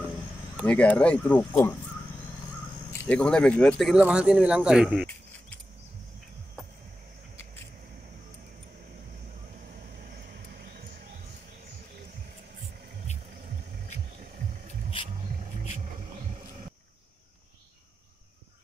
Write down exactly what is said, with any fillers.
මේක ඇර ඉතුරු ඔක්කොම. ඒක හොඳයි මේ ගර්ත් එකේ ඉඳලා මහල් තියෙන මේ ලංකාවේ.